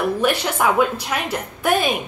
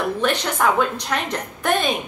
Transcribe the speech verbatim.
delicious. I wouldn't change a thing.